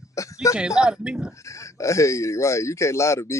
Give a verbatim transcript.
You can't lie to me. Hey, right. You can't lie to me.